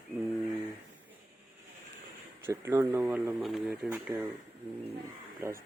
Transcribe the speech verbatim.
చెట్లు ఉండడం వల్ల మనకి ఏంటంటే ప్లస్